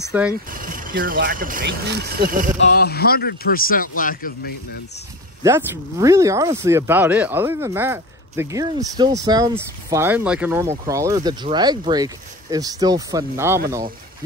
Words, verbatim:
thing? Pure lack of maintenance. A hundred percent lack of maintenance. That's really honestly about it. Other than that, the gearing still sounds fine like a normal crawler. The drag brake is still phenomenal.